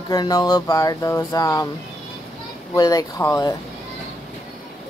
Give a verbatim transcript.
granola bar, those, um, what do they call it?